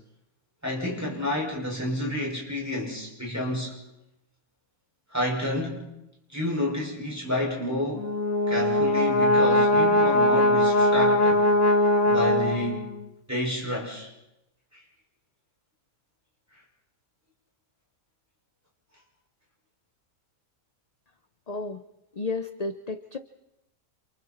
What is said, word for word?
I think at night the sensory experience becomes heightened. You notice each bite more carefully because you are not distracted by the day's rush. Oh, yes, the texture